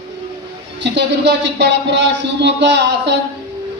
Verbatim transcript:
Chitradurga, Chikkaballapur, Shivamogga, Hassan,